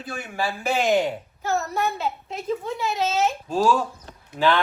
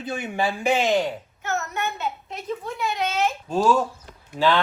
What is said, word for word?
Diyorum membe. Tamam membe. Peki bu ne renk? Bu nar.